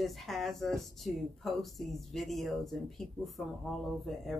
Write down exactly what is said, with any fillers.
This has us to post these videos, and people from all over every